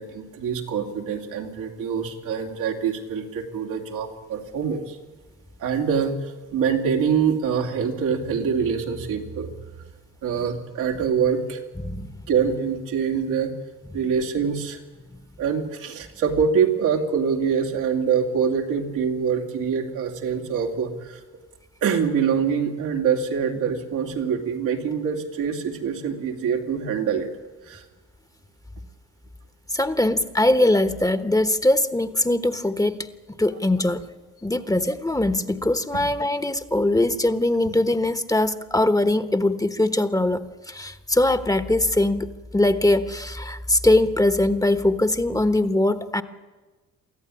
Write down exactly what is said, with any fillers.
increase confidence and reduce the anxieties related to the job performance and uh, maintaining a health, healthy relationship uh, at a work can change the relations and supportive uh, colleagues and uh, positive teamwork create a sense of uh, belonging and uh, shared the responsibility, making the stress situation easier to handle it. Sometimes I realize that their stress makes me to forget to enjoy the present moments because my mind is always jumping into the next task or worrying about the future problem. So I practice saying like a staying present by focusing on the what